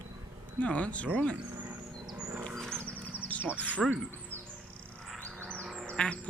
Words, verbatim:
No, that's alright. It's like fruit. Apple.